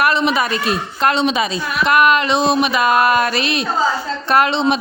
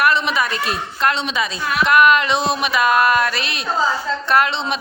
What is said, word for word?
काळू मदारी की काळू मदारी काळू मदारी काळू